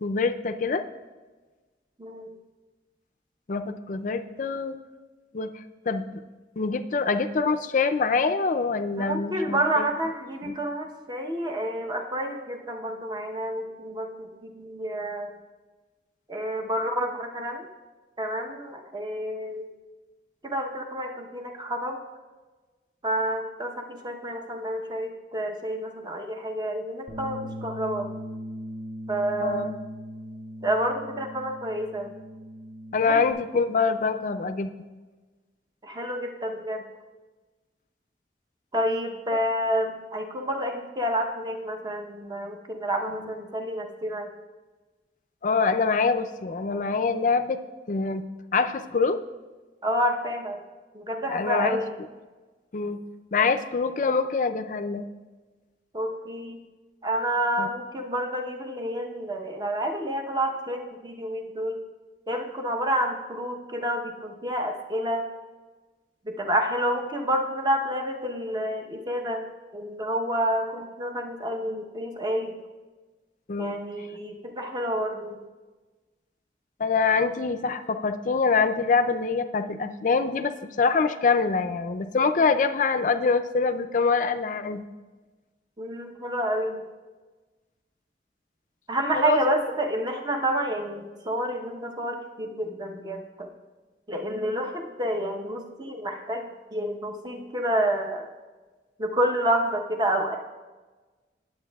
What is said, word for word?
كوفرتا كده، ناخد كوفرتا و... طب نجيب تر... اجيب ترمس شاي معايا ولا مش ممكن برضه محتاج؟ مثلا تجيبي ترمس شاي، آه، يبقى كويس جدا برضه معانا. ممكن برضه تجيبي آه، آه، براد مثلا. تمام. آه، كده ولا كده طبعا يكون في هناك حطب، فتوسع فيه شوية مية مثلا، نعمل شوية آه، شاي مثلا أو أي حاجة، هناك طبعا مفيش كهربا، ف اه تبقى برضه فكرة حلوة كويسة. انا بس عندي اتنين باور بانك هبقى اجيبهم. حلو جدا بجد. طيب آه، هيكون برضه أكيد في ألعاب هناك مثلا، آه، ممكن نلعبها مثلا نسلي نفسنا. اه انا معايا، بصي انا معايا لعبة، آه، عارفة سكرو؟ اه عارفاها، بجد انا بحبها معايا أوي. سكرو. مم. معايا سكرو كده، ممكن اجيبها لك. اوكي. انا ممكن برضه اجيب اللي هي ال- الالعاب اللي هي طلعت ترند في اليومين دول، اللي هي بتكون عباره عن كروت كده وبيكون فيها اسئله، بتبقى حلوه. ممكن برضه نلعب لعبه ال- الازازه، اللي هو كنت مثلا نسال اي سؤال، مم. يعني فكره حلوه برضه. انا عندي، صح فكرتيني، انا عندي لعبة اللي هي بتاعت الافلام دي، بس بصراحة مش كاملة يعني، بس ممكن اجيبها نقضي نفسنا بالكام ورقة اللي عندي. مم، حلوه قوي. اهم حاجه خلاص. بس ان احنا طبعا يعني صور يهمنا صور كتير جدا بجد، لان الواحد يعني بصي محتاج يعني توصيل كده لكل لحظة كده أو